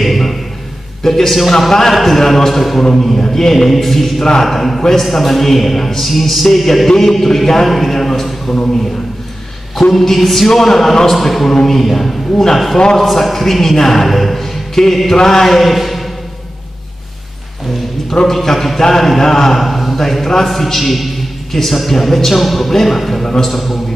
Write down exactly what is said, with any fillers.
Perché se una parte della nostra economia viene infiltrata in questa maniera, si insedia dentro i gangli della nostra economia, condiziona la nostra economia, una forza criminale che trae eh, i propri capitali da, dai traffici che sappiamo, e c'è un problema per la nostra convivenza.